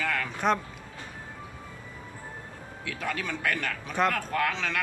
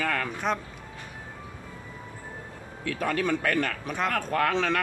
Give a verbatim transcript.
ครับอีตอนที่มันเป็นอ่ะมันข้าขวางนะนะ